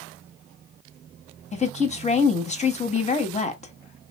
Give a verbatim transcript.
If it keeps raining, the streets will be very wet.